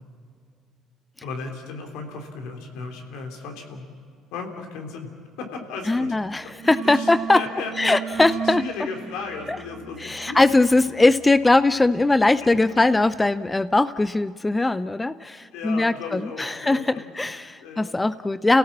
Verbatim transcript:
Aber da hätte ich dann auf meinen Kopf gehört. Da habe ich mir das falsch rum. Ja, macht keinen Sinn. Also, Ah. schwierige Frage, das muss ich jetzt versuchen. Also, es ist ist dir, glaube ich, schon immer leichter gefallen, auf dein, äh, Bauchgefühl zu hören, oder? Man Ja, merkt glaube ich schon. auch. Das ist auch gut. Ja